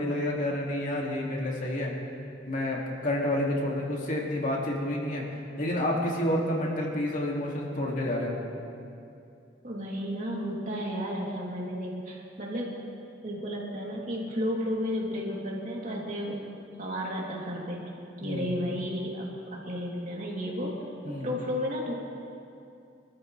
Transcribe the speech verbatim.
लगेगा कि यार नहीं यार ये मेरे लिए सही है, मैं करंट वाले को छोड़ दूँ, उससे इतनी बातचीत हुई नहीं है, लेकिन आप किसी और का मेंटल पीस और इमोशंस तोड़ के जा रहे हो। वही ना होता है यार, ऐसा मैंने देखा। मतलब मेरे को लगता है ना कि फ्लो फ्लो में जब ब्रेकअप करते हैं तो ऐसे सवार रहता है सर पे कि अरे हम्म। भाई अब अकेले नहीं रहना ये वो। फ्लो हम्म। फ्लो में ना